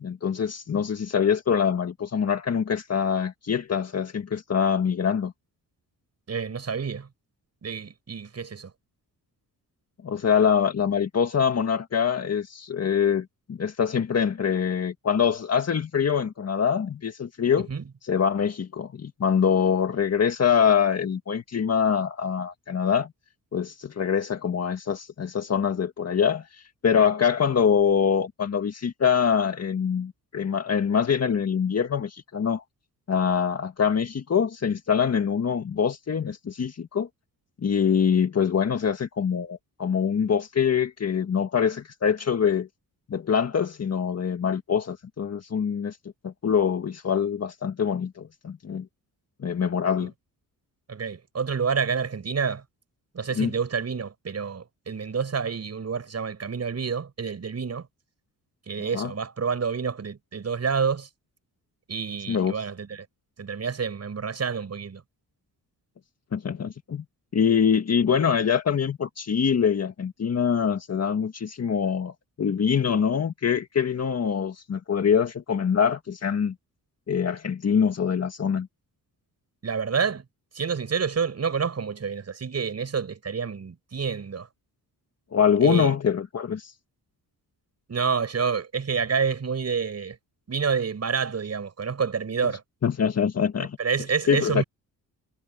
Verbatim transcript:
Entonces, no sé si sabías, pero la mariposa monarca nunca está quieta, o sea, siempre está migrando. Eh, no sabía. De, ¿y qué es eso? O sea, la, la mariposa monarca es, eh, está siempre entre, cuando hace el frío en Canadá, empieza el frío, Ujú. se va a México. Y cuando regresa el buen clima a Canadá, pues regresa como a esas, a esas zonas de por allá. Pero acá cuando, cuando visita en, prima- en más bien en el invierno mexicano, a- acá a México, se instalan en un bosque en específico y pues bueno, se hace como, como un bosque que no parece que está hecho de, de plantas, sino de mariposas. Entonces es un espectáculo visual bastante bonito, bastante eh, memorable. Ok. Otro lugar acá en Argentina, no sé si te Mm. gusta el vino, pero en Mendoza hay un lugar que se llama el Camino del Vino, del, del Vino, que de eso, Ajá, vas probando vinos de, de todos lados sí me y, y gusta. bueno, te, te, te terminás em- emborrachando un poquito. Y, y bueno, allá también por Chile y Argentina se da muchísimo el vino, ¿no? ¿Qué, qué vinos me podrías recomendar que sean eh, argentinos o de la zona? La verdad, siendo sincero, yo no conozco mucho de vinos, así que en eso te estaría mintiendo. O alguno Eh, que recuerdes. no, yo, es que acá es muy de vino de barato, digamos, conozco Termidor, pero es, es, Sí, es pues un